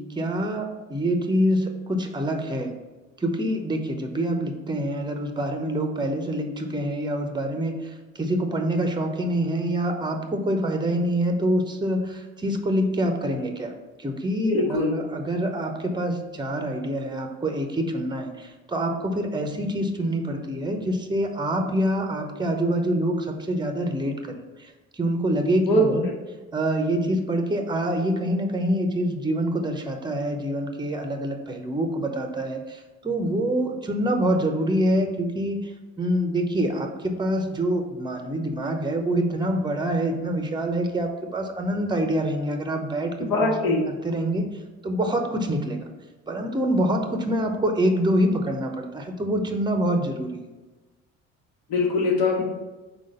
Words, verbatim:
क्या ये चीज़ कुछ अलग है? क्योंकि देखिए, जब भी आप लिखते हैं, अगर उस बारे में लोग पहले से लिख चुके हैं या उस बारे में किसी को पढ़ने का शौक ही नहीं है या आपको कोई फ़ायदा ही नहीं है, तो उस चीज़ को लिख के आप करेंगे क्या? क्योंकि अ, अगर आपके पास चार आइडिया है, आपको एक ही चुनना है, तो आपको फिर ऐसी चीज़ चुननी पड़ती है जिससे आप या आपके आजू-बाजू लोग सबसे ज़्यादा रिलेट करें, कि उनको लगे कि नहीं अ, ये चीज़ पढ़ के अ, ये कहीं न कहीं ये चीज़ जीवन को दर्शाता है, जीवन के अलग-अलग पहलुओं को बताता है। तो वो चुनना बहुत ज़रूरी है क्योंकि उम, देखिए आपके पास जो मानवीय दिमाग है वो इतना बड़ा है, इतना विशाल है कि आपके पास अनंत आइडिया रहेंगे। अगर आप बैठ के वाक़ई, ब्रेनस्टॉर्म करते रहेंगे तो बहुत कुछ निकलेगा। परंतु उन बहुत कुछ में आपको एक दो ही पकड़ना पड़ता है, तो वो चुनना बहुत ज़रूरी है। बिल्कुल, ये तो आप